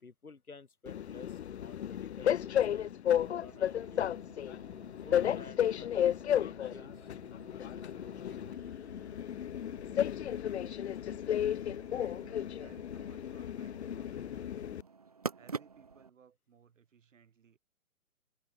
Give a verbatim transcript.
people can spend less on medical. This train is for Portsmouth and Southsea. The next station is Guildford. Safety information is displayed in all coaches. Healthy people work more efficiently